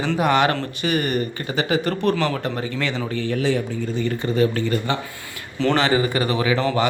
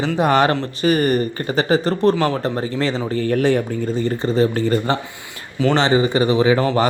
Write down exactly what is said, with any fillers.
இருந்து ஆரம்பித்து கிட்டத்தட்ட திருப்பூர் மாவட்டம் வரைக்குமே இதனுடைய எல்லை அப்படிங்கிறது இருக்கிறது அப்படிங்கிறது தான். மூணாறு இருக்கிறது ஒரு இடம்,